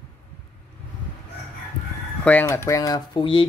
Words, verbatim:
Khoen là khoen Fuji